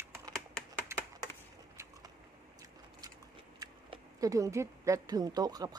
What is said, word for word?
จะถึงที่จะถึงโต๊ะกับ